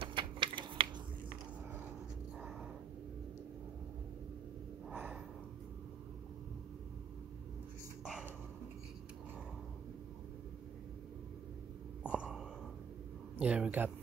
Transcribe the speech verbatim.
Yeah, we got